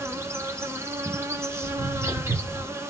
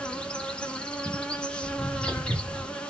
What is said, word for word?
(no speech)